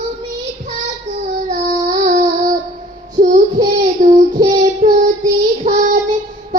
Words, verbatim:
তুমি থাকো সুখে দুঃখে প্রতিক্ষণে